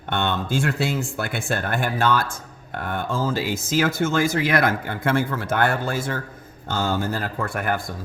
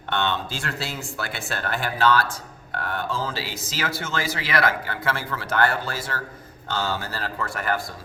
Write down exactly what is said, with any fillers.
Um, these are things, like I said, I have not uh, owned a C O two laser yet. I'm, I'm coming from a diode laser. Um, and then, of course, I have some